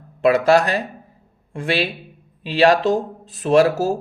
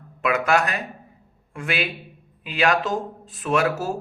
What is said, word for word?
पड़ता है वे या तो स्वर को